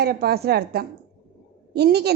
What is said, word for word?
பாசுர அர்த்தம். இன்றைக்கி